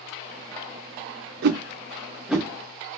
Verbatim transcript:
(no speech)